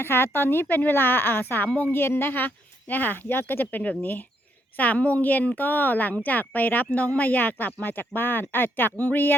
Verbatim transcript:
นะคะตอนนี้เป็นเวลาอ่าสามโมงเย็นนะคะเนี่ยค่ะยอดก็จะเป็นแบบนี้สามโมงเย็นก็หลังจากไปรับน้องมายากลับมาจากบ้านอ่าจากโรงเรียน